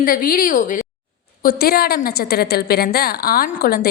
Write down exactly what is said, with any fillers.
இந்த வீடியோவில் உத்திராடம் நட்சத்திரத்தில் பிறந்த ஆண் குழந்தை